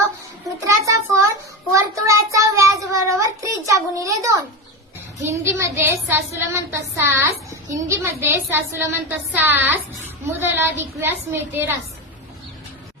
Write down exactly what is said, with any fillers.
मित्राचा फोन वर्तुळाचा व्यास बरोबर त्रिज्या गुणिले दोन. हिंदीमध्ये सासूला म्हणतात सास. हिंदीमध्ये सासूला म्हणतात सास. मुदल अधिक व्यास मिळते रास.